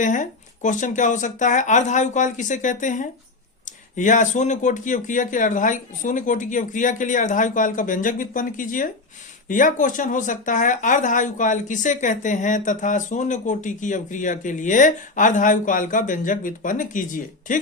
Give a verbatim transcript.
हैं। क्वेश्चन क्या हो सकता है, अर्धायुकाल किसे कहते हैं, या शून्य कोटि की अवक्रिया के अर्धायु शून्य कोटि की अवक्रिया के लिए अर्धायुकाल का व्यंजक व्युत्पन्न कीजिए। या क्वेश्चन हो सकता है, अर्धायुकाल किसे कहते हैं तथा शून्य कोटि की अवक्रिया के लिए अर्धायुकाल का व्यंजक व्युत्पन्न कीजिए। ठीक।